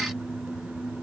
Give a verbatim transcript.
(no speech)